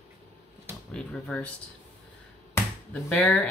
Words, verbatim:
Read reversed. The bear